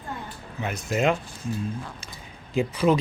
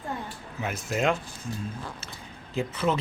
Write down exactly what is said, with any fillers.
맛있어요? 음. 이게 프로